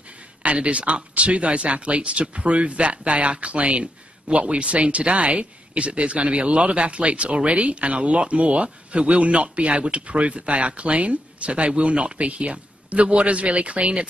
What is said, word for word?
and it is up to those athletes to prove that they are clean. What we've seen today is that there's going to be a lot of athletes already and a lot more who will not be able to prove that they are clean, so they will not be here. The water's really clean. It's